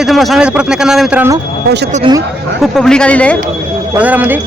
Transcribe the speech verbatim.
तुम्हाला सांगण्याचा प्रयत्न करणार आहे मित्रांनो. पाहू शकतो तुम्ही खूप पब्लिक आलेली आहे बाजारामध्ये.